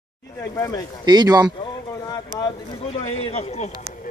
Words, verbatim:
Hideg bemegy. Így van. Jó van, át már, míg odaér, akkor...